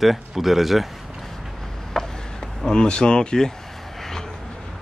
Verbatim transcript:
de bu derece. Anlaşılan o ki